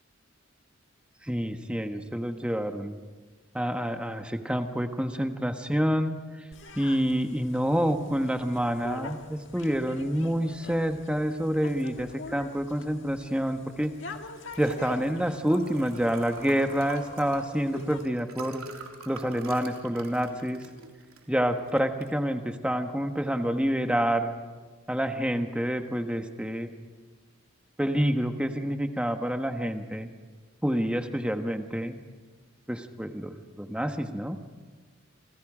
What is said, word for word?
Sí, sí, ellos se los llevaron a, a- a ese campo de concentración y, y no, con la hermana estuvieron muy cerca de sobrevivir a ese campo de concentración porque ya estaban en las últimas, ya la guerra estaba siendo perdida por los alemanes, por los nazis, ya prácticamente estaban como empezando a liberar a la gente de, pues, de este peligro que significaba para la gente judía especialmente, pues, pues los, los nazis, ¿no?